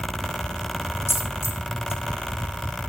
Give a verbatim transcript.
(no speech)